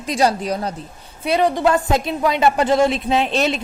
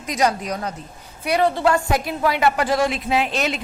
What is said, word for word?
ਕੀਤੀ ਜਾਂਦੀ ਹੈ ਉਹਨਾਂ ਦੀ। ਫਿਰ ਉਸ ਤੋਂ ਬਾਅਦ ਸੈਕਿੰਡ ਪੁਆਇੰਟ ਆਪਾਂ ਜਦੋਂ ਲਿਖਣਾ ਹੈ ਇਹ